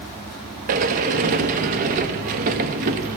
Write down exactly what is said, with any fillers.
(no speech)